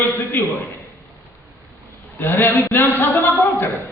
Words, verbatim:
પરિસ્થિતિ હોય ત્યારે એનું જ્ઞાન સાધના કોણ કરે?